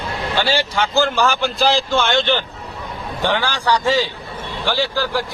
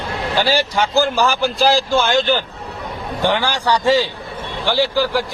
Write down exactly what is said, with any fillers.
અને ઠાકોર મહાપંચાયતનું આયોજન ધરણા સાથે કલેક્ટર કચેરી